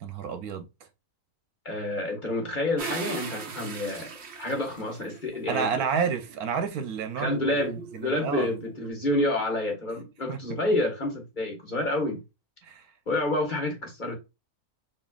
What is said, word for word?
يا نهار أبيض! آآ أنت لو متخيّل حاجة يعني أنت هتفهم هي حاجة ضخمة أصلًا است أنا أنا يعني عارف، أنا عارف ال النوع تخيّل ال دولاب، التلفزيونات دولاب آه. ب بتلفزيون يُقع عليّا تمام، أنا كنت صغيّر خمسة ابتدائي كنت صغيّر أوي، وقع بقى وفي حاجات اتكسّرت.